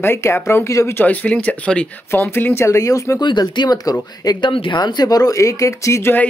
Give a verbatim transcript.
भाई cap round की जो भी choice filling sorry form filling चल रही है उसमें कोई गलती मत करो, एकदम ध्यान से भरो, एक एक चीज जो है